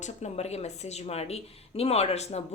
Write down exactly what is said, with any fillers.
WhatsApp ನಂಬರ್ಗೆ message ಮಾಡಿ ನಿಮ್ಮ ಆರ್ಡರ್ಸ್ನ